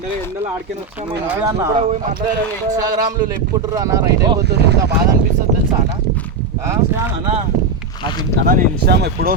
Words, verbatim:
ఇన్స్టాగ్రామ్లు లేపుకుంటారు అన్న, రైట్ అయిపోతుంది. ఇంత బాధ అనిపిస్తుంది తెలుసా అన్న. నాకు అన్న నేను ఇన్స్టాగ్రామ్ ఎప్పుడో